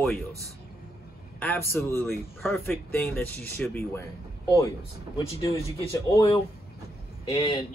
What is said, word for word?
Oils. Absolutely perfect thing that you should be wearing. Oils. What you do is you get your oil and